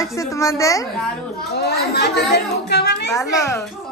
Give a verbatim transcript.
তোমাদের ভালো।